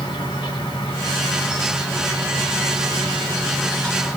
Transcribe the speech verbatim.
(no speech)